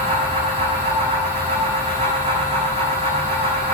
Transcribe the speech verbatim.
(no speech)